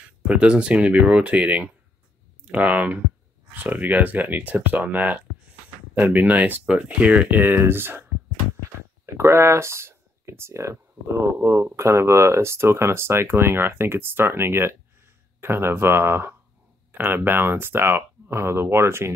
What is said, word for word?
but it doesn't seem to be rotating. Um, so if you guys got any tips on that, that'd be nice. But here is the grass. You can see a little, little kind of a, it's still kind of cycling, or I think it's starting to get kind of, uh, kind of balanced out. Uh, the water change